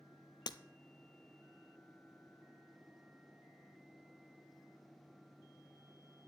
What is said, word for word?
(no speech)